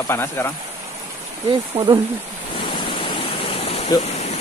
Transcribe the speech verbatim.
Panas sekarang? Ih, mau dulu. Yuk.